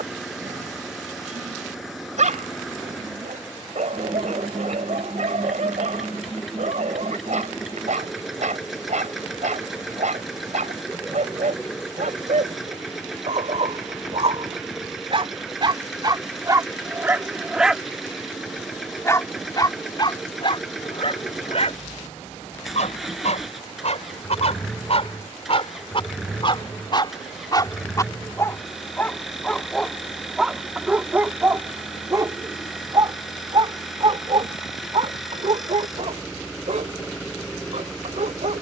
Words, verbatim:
(no speech)